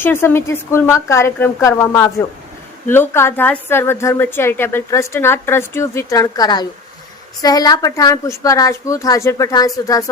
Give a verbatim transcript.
શિક્ષણ સમિતિ સ્કૂલમાં કાર્યક્રમ કરવામાં આવ્યો. લોક આધાર સર્વધર્મ ચેરિટેબલ ટ્રસ્ટના ટ્રસ્ટીઓ વિતરણ કરાયું. સહેલા પઠાણ, પુષ્પા રાજપૂત, હાજર પઠાણ, સુધા